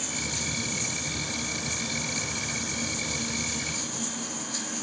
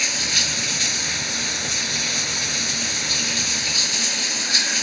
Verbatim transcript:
(no speech)